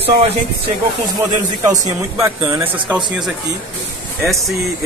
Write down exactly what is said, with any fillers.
Pessoal, a gente chegou com os modelos de calcinha muito bacana. Essas calcinhas aqui, esse